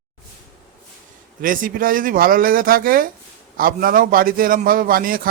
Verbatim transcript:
রেসিপিটা যদি ভালো লেগে থাকে আপনারাও বাড়িতে এরমভাবে বানিয়ে